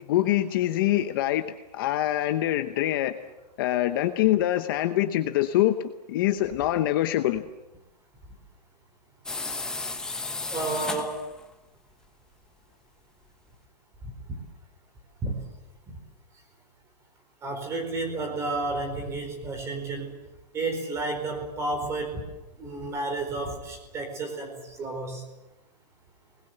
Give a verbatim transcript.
gooey, cheesy, right? And uh, drink, uh, dunking the sandwich into the soup is non-negotiable. Absolutely, uh, the ranking is essential. It's like the perfect marriage of textures and flowers.